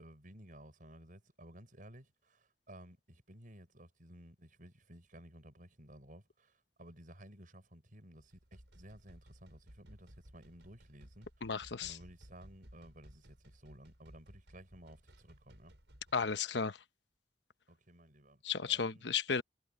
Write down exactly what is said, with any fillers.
äh, weniger auseinandergesetzt. Aber ganz ehrlich, ähm, ich bin hier jetzt auf diesen, ich will, ich will dich gar nicht unterbrechen darauf, aber diese heilige Schar von Themen, das sieht echt sehr, sehr interessant aus. Ich würde mir das jetzt mal eben durchlesen. Mach das. Und dann würde ich sagen, äh, weil das ist jetzt nicht so lang, aber dann würde ich gleich nochmal auf dich zurückkommen, ja? Alles klar. Okay, mein Lieber. Ciao, ciao, bis später.